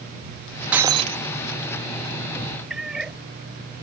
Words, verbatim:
(no speech)